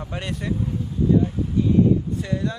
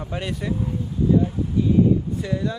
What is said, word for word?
aparece ya, y se dan